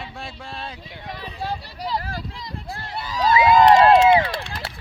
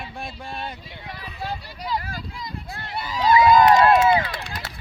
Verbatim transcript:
Back, back, back.